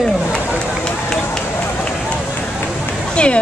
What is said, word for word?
Ew. Ew.